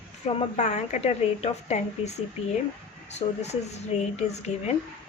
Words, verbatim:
from a bank at a rate of ten P C P A. So this is rate is given.